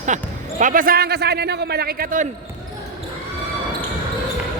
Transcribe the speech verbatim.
Papasahan ka sana no kung malaki ka ton.